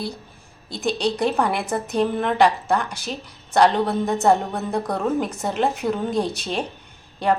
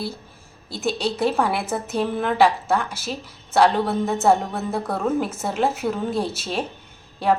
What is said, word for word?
इथे एकही पाण्याचा थेंब न टाकता अशी चालू बंद चालू बंद करून मिक्सरला फिरून घ्यायची आहे। या